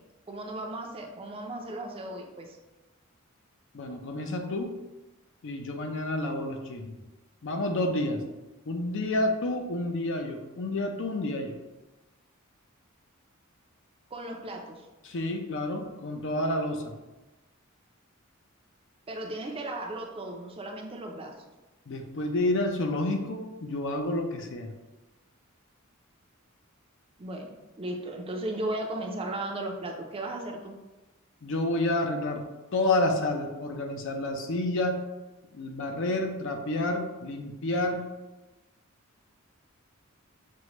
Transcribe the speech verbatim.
¿Cómo no vamos a hacer, cómo vamos a hacer los once hoy? Pues, Bueno, comienza tú y yo mañana lavo los chinos. Vamos dos días. Un día tú, un día yo. Un día tú, un día yo. con los platos. Sí, claro, con toda la loza. Pero tienes que lavarlo todo, no solamente los brazos. Después de ir al zoológico, yo hago lo que sea. Bueno, listo. Entonces yo voy a comenzar lavando los platos. ¿Qué vas a hacer tú? Yo voy a arreglar toda la sala, organizar la silla, barrer, trapear, limpiar.